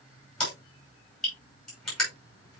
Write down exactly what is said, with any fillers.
(no speech)